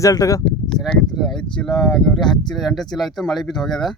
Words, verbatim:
Result ಸರಿಯಾಗಿತ್ತು ರೀ. ಐದು ಚೀಲ ಆಗ್ಯಾವ ರೀ. ಹತ್ತು ಚೀಲ ಎಂಟು ಚೀಲ ಆಯ್ತು. ಮಳೆ ಬಿದ್ದು ಹೋಗ್ಯದ.